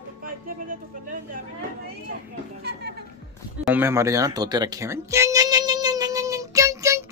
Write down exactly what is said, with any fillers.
में हमारे यहाँ तोते रखे हुए हैं।